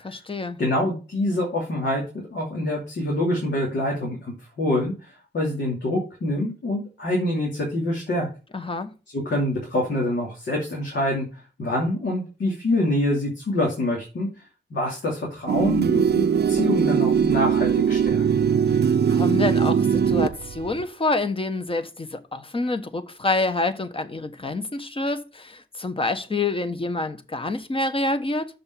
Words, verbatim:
Verstehe. Genau diese Offenheit wird auch in der psychologischen Begleitung empfohlen, weil sie den Druck nimmt und Eigeninitiative stärkt. Aha. So können Betroffene dann auch selbst entscheiden, wann und wie viel Nähe sie zulassen möchten, was das Vertrauen und die Beziehung dann auch nachhaltig stärkt. Kommen denn auch Situationen vor, in denen selbst diese offene, druckfreie Haltung an ihre Grenzen stößt? Zum Beispiel, wenn jemand gar nicht mehr reagiert?